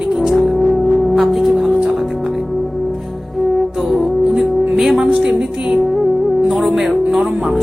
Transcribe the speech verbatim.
কি চালান, পাবলিকই ভালো চালাতে পারে। তো উনি মেয়ে মানুষ তো এমনিতেই নরমের নরম মানুষ।